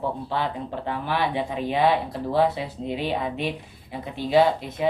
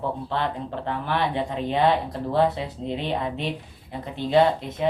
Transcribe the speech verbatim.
Keempat, yang pertama Zakaria, yang kedua saya sendiri Adit, yang ketiga Keisha,